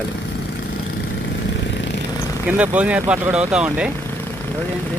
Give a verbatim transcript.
కింద భోజన ఏర్పాట్లు కూడా అవుతా ఉండే. ఈరోజు ఏంటి